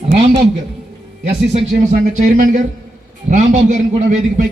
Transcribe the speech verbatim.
రాంబాబు గారు, ఎస్సీ సంక్షేమ సంఘ చైర్మన్ గారు రాంబాబు గారిని కూడా వేదికపై